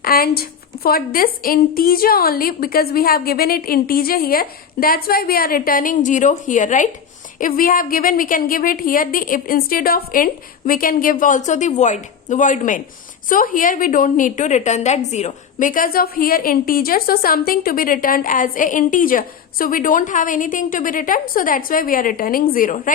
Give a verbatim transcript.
and for this integer only, because we have given it integer here, that's why we are returning zero here, right? If we have given, we can give it here the, if instead of int, we can give also the void, the void main. So here we don't need to return that zero because of here integer. So something to be returned as a integer. So we don't have anything to be returned. So that's why we are returning zero, right?